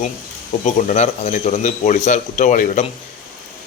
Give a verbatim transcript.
ஒப்புக்கொண்டனர். அதனைத் தொடர்ந்து போலீசார் குற்றவாளிகளிடம்